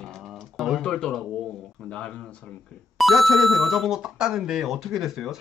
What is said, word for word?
아, 얼떨떨하고 나는 사람 그래. 지하철에서 여자 번호 딱 따는데 어떻게 됐어요?